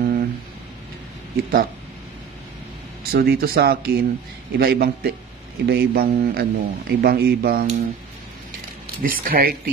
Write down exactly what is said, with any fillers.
itak. So dito sa akin, iba-ibang iba-ibang ano, ibang-ibang discarding